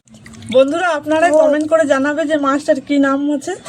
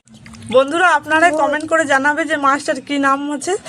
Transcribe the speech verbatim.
বন্ধুরা আপনারা কমেন্ট করে জানাবে যে মাছটার কি নাম হচ্ছে।